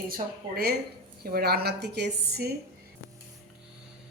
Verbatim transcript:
এইসব করে এবার রান্নার দিকে এসেছি।